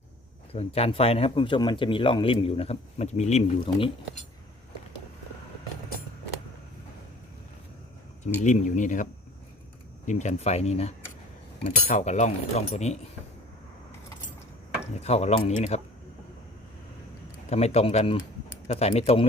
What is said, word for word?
ส่วนจานไฟนะครับคุณผู้ชมมันจะมีร่องริ่มอยู่นะครับมันจะมีริ่มอยู่ตรงนี้จะมีริ่มอยู่นี่นะครับริ่มจานไฟนี่นะมันจะเข้ากับร่องร่องตัวนี้จะเข้ากับร่องนี้นะครับถ้าไม่ตรงกันถ้าใส่ไม่ตรง